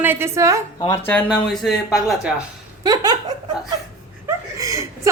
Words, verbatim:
বানাইতেছো? আমার চায়ের নাম হইছে পাগলা চা।